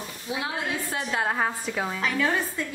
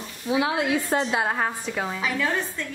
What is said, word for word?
Well, now that you said that, it has to go in. I noticed that